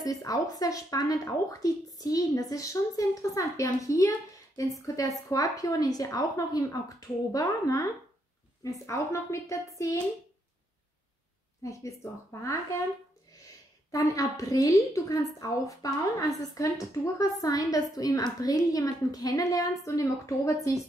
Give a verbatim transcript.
ist auch sehr spannend, auch die zehn, das ist schon sehr interessant. Wir haben hier, den, der Skorpion ist ja auch noch im Oktober, ne? Ist auch noch mit der zehn. Vielleicht bist du auch Waage. Dann April, du kannst aufbauen, also es könnte durchaus sein, dass du im April jemanden kennenlernst und im Oktober ziehst